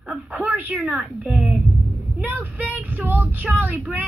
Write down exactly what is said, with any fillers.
Of course you're not dead. No thanks to old Charlie Brown.